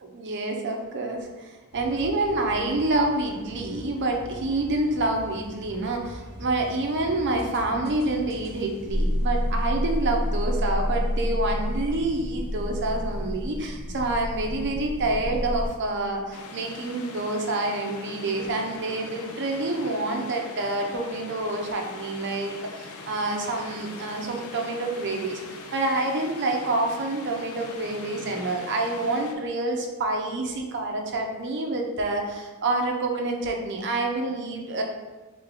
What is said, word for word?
Yes, of course. And even I love idli, but he didn't love idli, no. My even my family didn't eat idli, but I didn't love dosa, but they only eat dosas only. So I'm very very tired of uh, making dosa every day, and they literally want that uh, tomato chutney, like uh, some uh, some tomato gravies. But I didn't like often tomato gravies and all. I want real spicy kara chutney with uh, or a coconut chutney. I will eat. Uh,